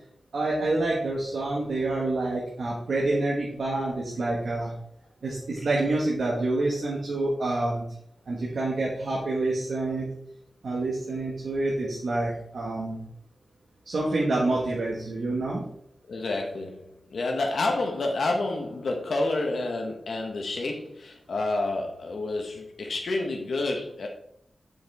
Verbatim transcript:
I, I like their song. They are like a pretty energetic band. It's like uh, it's, it's like music that you listen to um, and you can get happy listening uh, listening to it. It's like um, something that motivates you. You know. Exactly. Yeah, the album, the album, the color and and the shape uh, was extremely good.